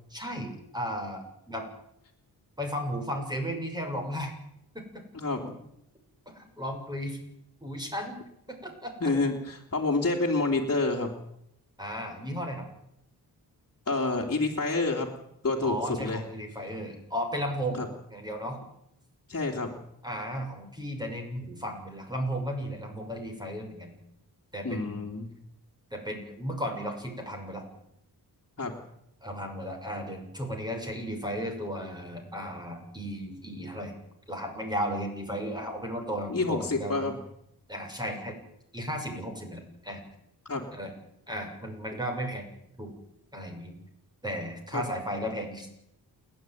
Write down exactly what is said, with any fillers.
ใช่อ่าแบบไปฟังหูฟังเซเว่นนี่แทบร้องไห้ ครับ ร้องกรีดหูฉัน เอาผมใช้เป็นมอนิเตอร์ครับอ่ายี่ห้ออะไรครับเอ่อ Edifier ครับตัวอ๋อถูกสุดเลยใช้ของ Edifier อ๋อเป็นลำโพงครับอย่างเดียวเนาะใช่ครับอ่าของพี่จะเน้นหูฟังเป็นหลักลำโพงก็มีแหละลำโพงก็ Edifier เหมือนกันแต่อืเป็นมแต่เป็นเมื่อก่อนนี่เราคิดแต่พังไปแล้วครับอ่าพังไปแล้วอ่าเดี๋ยวช่วงวันนี้ก็ใช้ Edifier ตัวอ่า E E เท่าไหร่รหัสมันยาวเลย Edifier อ่าเอาเป็นว่าตัวอีหกสิบตัวมันก็ป่ะครับอ่าใช่ E ห้าสิบหรือหกสิบเนี่ยอ่าครับเอออ่ามันมันก็ไม่แพงถูกอะไรอย่างนี้แต่ค่าสายไฟครับก็แพง